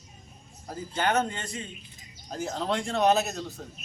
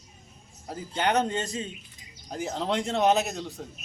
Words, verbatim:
అది త్యాగం చేసి అది అనుభవించిన వాళ్ళకే తెలుస్తుంది.